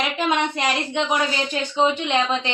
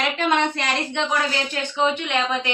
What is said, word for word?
direct మనం శారీస్ గా కూడా వేర్ చేసుకోవచ్చు, లేకపోతే